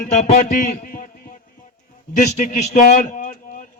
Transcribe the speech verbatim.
Janata party district Kishtwar